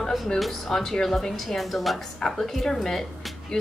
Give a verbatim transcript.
of mousse onto your Loving Tan Deluxe Applicator Mitt.